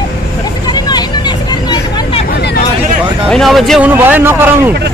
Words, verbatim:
होइन अब जे हुनु भयो नकराउनु।